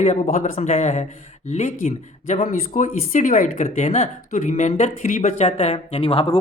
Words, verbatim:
आपको बहुत बार समझाया है। लेकिन जब हम इसको इससे डिवाइड करते हैं ना तो रिमाइंडर थ्री बच जाता है, यानी वहाँ पर वो